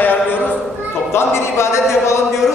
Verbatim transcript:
ayarlıyoruz. Toptan bir ibadet yapalım diyoruz.